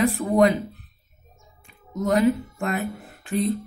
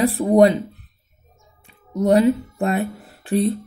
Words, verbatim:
one one by three